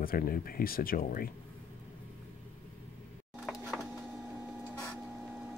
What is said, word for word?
with her new piece of jewelry.